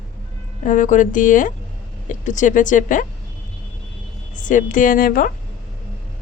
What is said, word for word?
এভাবে করে দিয়ে একটু চেপে চেপে শেপ দিয়ে নেব।